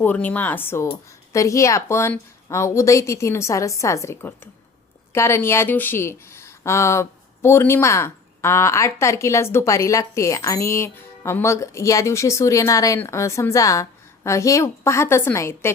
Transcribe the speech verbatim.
पौर्णिमा असो तर ही आपण उदय तिथीनुसारच साजरी करतो. कारण या दिवशी पौर्णिमा आठ तारखेलाच दुपारी लागते आणि मग या दिवशी सूर्यनारायण समजा हे पाहतच नाहीत.